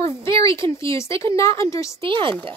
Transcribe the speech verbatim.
were very confused. They could not understand.